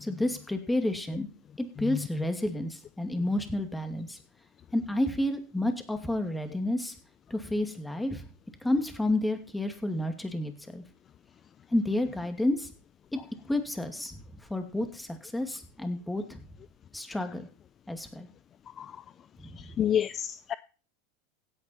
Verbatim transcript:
So this preparation, it builds resilience and emotional balance. And I feel much of our readiness to face life, it comes from their careful nurturing itself. And their guidance, it equips us for both success and both struggle as well. Yes,